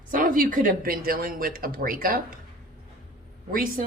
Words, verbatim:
Some of you could have been dealing with a breakup recently.